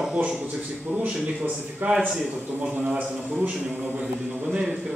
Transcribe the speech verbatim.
Пошуку цих всіх порушень, їх класифікації, тобто можна навести на порушення, воно в вигляді новини відкривається.